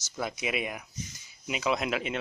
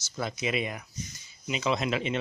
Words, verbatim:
sebelah kiri ya. Ini kalau handle ini